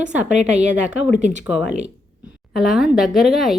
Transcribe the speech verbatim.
Separate అయ్యేదాకా ఉడికించుకోవాలి. అలా దగ్గరగా